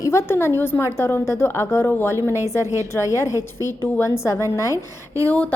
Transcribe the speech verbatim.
ಇವತ್ತು ನಾನು ಯೂಸ್ ಮಾಡ್ತಾ ಇರೋವಂಥದ್ದು Agaro ವಾಲ್ಯೂಮನೈಸರ್ hair dryer H V two one seven nine. ಇದು